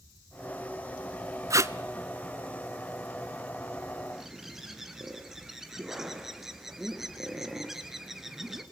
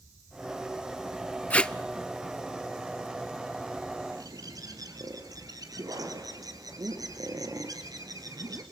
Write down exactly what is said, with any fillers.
(no speech)